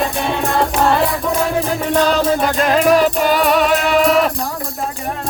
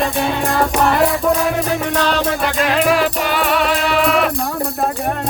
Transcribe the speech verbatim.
ਗਹਿਣਾ ਪਾਇਆ ਗੁਰਾਂ ਨੇ ਤੈਨੂੰ ਨਾਮ ਦਾ ਗਹਿਣਾ ਪਾਇਆ ਨਾਮ ਦਾ ਗਹਿਣਾ